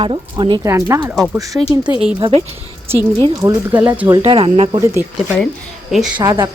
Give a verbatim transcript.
আরও অনেক রান্না। আর অবশ্যই কিন্তু এইভাবে চিংড়ির হলুদ গালা ঝোলটা রান্না করে দেখতে পারেন, এর স্বাদ